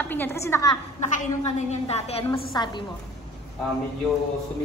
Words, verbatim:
Kasi naka, nakainom ka na niyan dati. Ano masasabi mo? Uh, medyo